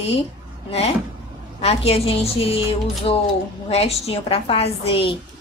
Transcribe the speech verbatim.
E, né? Aqui a gente usou o restinho para fazer